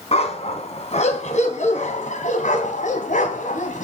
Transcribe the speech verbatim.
(no speech)